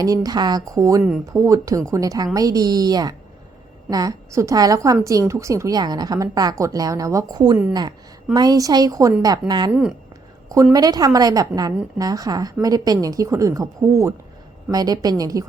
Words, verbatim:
นินทาคุณพูดถึงคุณในทางไม่ดีอ่ะนะสุดท้ายแล้วความจริงทุกสิ่งทุกอย่างนะคะมันปรากฏแล้วนะว่าคุณน่ะไม่ใช่คนแบบนั้นคุณไม่ได้ทำอะไรแบบนั้นนะคะไม่ได้เป็นอย่างที่คนอื่นเขาพูดไม่ได้เป็นอย่างที่